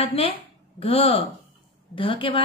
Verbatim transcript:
बाद में घ, ध के बाद